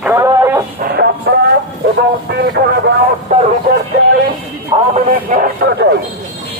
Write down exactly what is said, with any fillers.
জুলাই শাপলা এবং তিনখানা গণহত্যার বিচার চাই, আওয়ামী লীগ নিষিদ্ধ চাই।